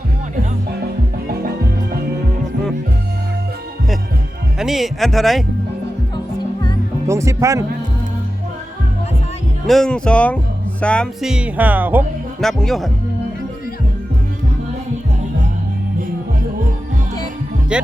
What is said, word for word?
อันนี้อันเท่าไหร่ถุงสิบพันหนึ่งสองสามสี่ห้าหกนับมึงโยหัน